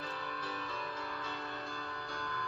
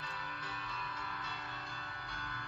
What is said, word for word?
(no speech)